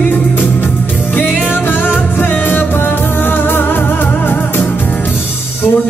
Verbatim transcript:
Can't I tell by